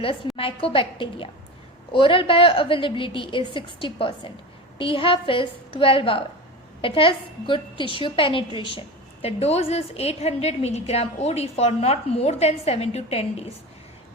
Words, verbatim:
plus mycobacteria. Oral bioavailability is sixty percent. T half is twelve hours. It has good tissue penetration. The dose is eight hundred milligram O D for not more than seven to ten days.